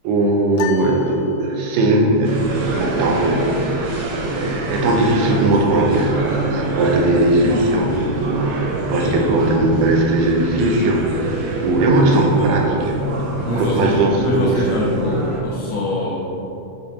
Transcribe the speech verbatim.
O sim, então, é tão difícil como outro país. Agora também é difícil. Eu acho que a conta não parece que seja difícil. É uma questão prática. Quanto mais louco,